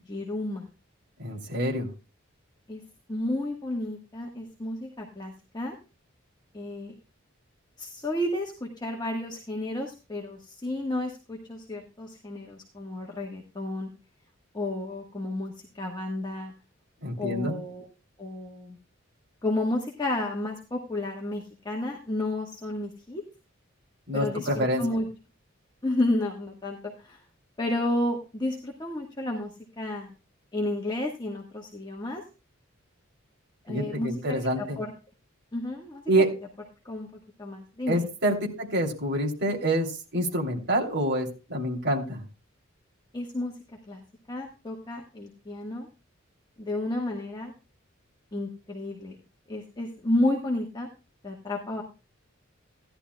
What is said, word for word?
Yeruma. ¿En serio? Es muy bonita, es música clásica. Eh, soy de escuchar varios géneros, pero sí no escucho ciertos géneros como reguetón o como música banda Entiendo. o o como música más popular mexicana, no son mis hits, No pero es tu disfruto preferencia. mucho no, no tanto, pero disfruto mucho la música en inglés y en otros idiomas. Eh, Fíjate qué música que te interesante. aporte ujú, música que te Y aporte como un poquito más. Dime. ¿este artista que descubriste es instrumental o es también canta? Es música clásica, toca el piano de una manera increíble. Es es muy bonita, te atrapa